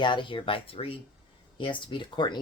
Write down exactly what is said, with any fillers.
out of here by three. He has to be to Courtney